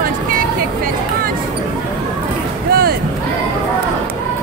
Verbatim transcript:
Punch, pancake, fetch, punch. Good.